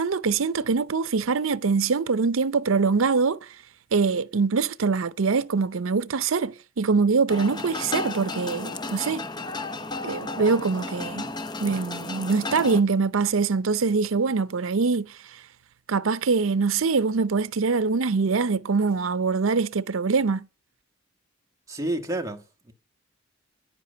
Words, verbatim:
que siento que no puedo fijar mi atención por un tiempo prolongado, eh, incluso hasta en las actividades como que me gusta hacer. Y como que digo, pero no puede ser porque, no sé, eh, veo como que me- no está bien que me pase eso. Entonces dije, bueno, por ahí capaz que, no sé, vos me podés tirar algunas ideas de cómo abordar este problema. Sí, claro.